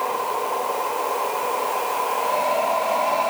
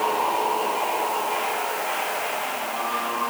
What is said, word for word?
(no speech)